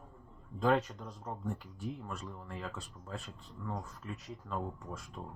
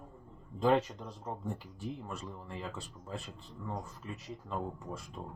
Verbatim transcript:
До речі, до розробників Дії, можливо, вони якось побачать, ну, включіть нову пошту.